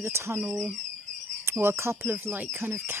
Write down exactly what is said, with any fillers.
the tunnel, or a couple of like kind of